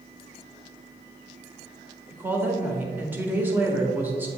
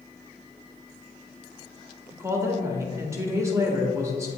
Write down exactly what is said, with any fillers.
They called that night, and two days later it was